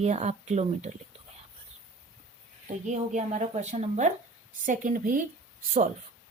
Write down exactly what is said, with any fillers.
ये आप किलोमीटर लिख दो यहाँ पर। तो ये हो गया हमारा क्वेश्चन नंबर सेकंड भी सॉल्व।